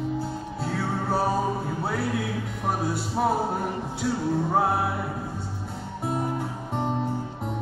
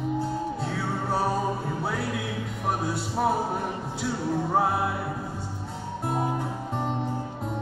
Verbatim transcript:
You were only waiting for this moment to arrive.